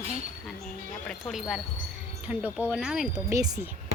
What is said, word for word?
અને આપણે થોડી વાર ઠંડો પવન આવે ને તો બેસીએ.